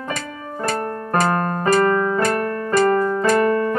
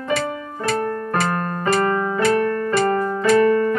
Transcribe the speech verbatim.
(no speech)